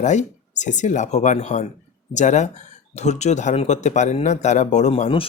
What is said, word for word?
তারাই শেষে লাভবান হন। যারা ধৈর্য ধারণ করতে পারেন না তারা বড় মানুষ